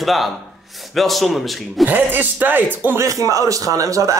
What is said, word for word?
gedaan. Wel zonde misschien. Het is tijd om richting mijn ouders te gaan en we zouden